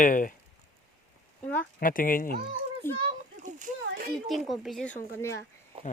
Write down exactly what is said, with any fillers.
예. Nga? Nga tingin in. Iting ko busy song kanya.